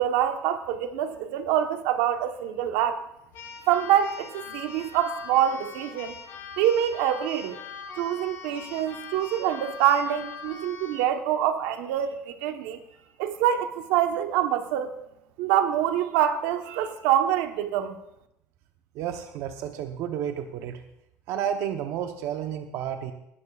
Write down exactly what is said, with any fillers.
The life of forgiveness isn't always about a single act. Sometimes it's a series of small decisions we make every day. Choosing patience, choosing understanding, choosing to let go of anger repeatedly. It's like exercising a muscle. The more you practice, the stronger it becomes. Yes, that's such a good way to put it. And I think the most challenging part is